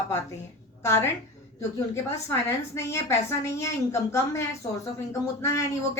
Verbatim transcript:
पाते हैं। कारण क्योंकि उनके पास फाइनेंस नहीं है, पैसा नहीं है, इनकम कम है, सोर्स ऑफ इनकम उतना है नहीं, वो